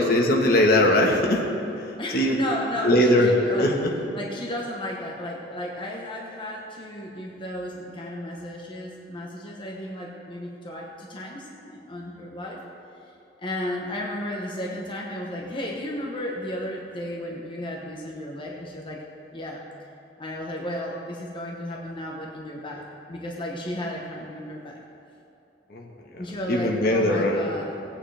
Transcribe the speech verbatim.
Say something like that, right? See you no, no, later. Like she doesn't like that. Like like I I've had to give those kind of messages messages. I think like maybe twice two times on her life. And I remember the second time I was like, hey, do you remember the other day when you had this on your leg? And she was like, yeah. And I was like, well, this is going to happen now, but in your back, because like she had a cramp in her back. Oh my God. And she was even like, better. Oh my God.